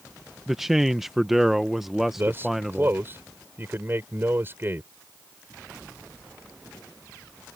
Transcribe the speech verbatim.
The change for Darrow was less That's definable. Close. He could make no escape.